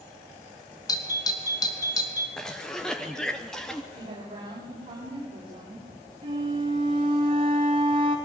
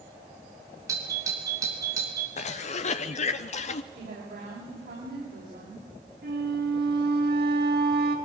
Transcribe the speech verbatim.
We have a brown from Nicholasm.